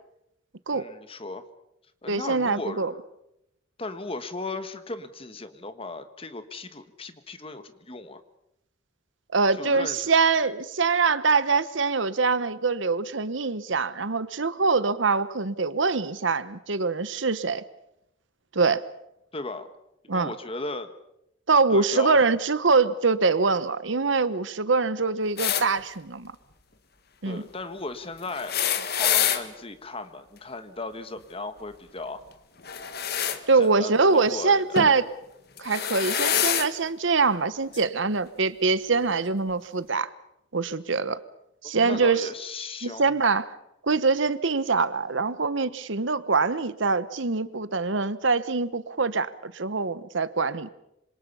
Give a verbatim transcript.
够。嗯，你说，呃，对，那现在还不如果够。但如果说是这么进行的话，这个批准批不批准有什么用啊？呃，就是就认识，先先让大家先有这样的一个流程印象，然后之后的话，我可能得问一下你这个人是谁。对，对吧？因为我嗯，觉得，到五十个对，主要人之后就得问了，因为五十个人之后就一个大群了嘛。嗯，对，但如果现在，好吧，那你自己看吧，你看你到底怎么样会比较对，简单我觉得我操作呀？现在还可以，先现在先这样吧，先简单点，别别先来就那么复杂。我是觉得，嗯，那倒也先就是先行。把规则先定下来，然后后面群的管理再进一步，等人再进一步扩展了之后，我们再管理。